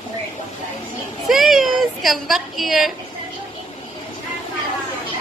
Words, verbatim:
Serious, come back here.